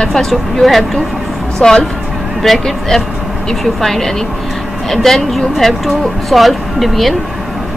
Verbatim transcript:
First of you have to solve brackets if, if you find any, and then you have to solve division.